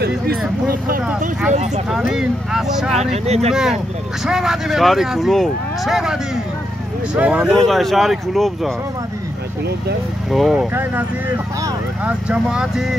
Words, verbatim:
القرين الشهر كله شهر كله شهر شهر كله بوده كله بوده كاين نظیر از جماعتی